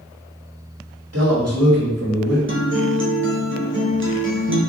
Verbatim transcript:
Dogs looking from the window.